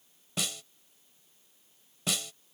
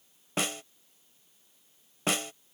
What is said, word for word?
(no speech)